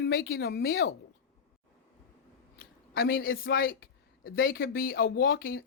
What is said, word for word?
making a meal. I mean, it's like they could be a walking